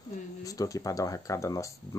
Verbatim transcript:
Uhum. Estou aqui para dar o recado da nossa,